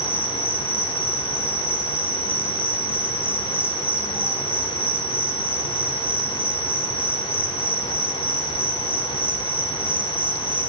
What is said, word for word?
(no speech)